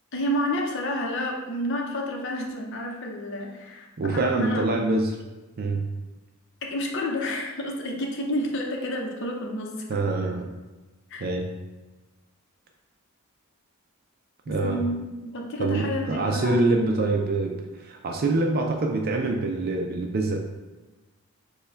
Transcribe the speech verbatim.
هي معاناة بصراحة، لا بنقعد فترة فعلا عشان نعرف ال وفعلا بتطلعي أنا البذر. مم. أكيد مش كله. بص أكيد في اتنين تلاتة كده بيدخلوا في النص. آه. أي. بس آه. البطيخ ده طب حاجة عصير بنبقى. اللب طيب، عصير اللب أعتقد بيتعمل بال... بالبذرة.